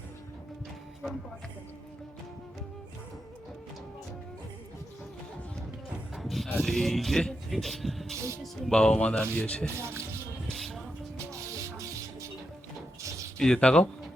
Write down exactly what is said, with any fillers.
আর এই যে বাবা মা দাঁড়িয়েছে, এই যে তাকাও।